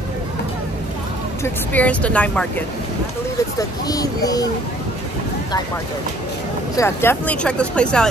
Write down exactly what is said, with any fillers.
to experience the night market. I believe it's the Keeling Night Market. So yeah, definitely check this place out.